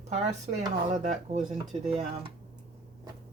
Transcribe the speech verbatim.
Parsley and all of that goes into the um,